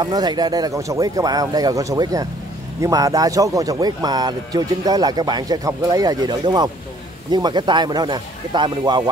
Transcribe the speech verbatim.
Nói thật ra đây là con squid các bạn, đây là con squid nha. Nhưng mà đa số con squid mà chưa chín tới là các bạn sẽ không có lấy ra gì được đúng không? Nhưng mà cái tay mình thôi nè, cái tay mình quào quào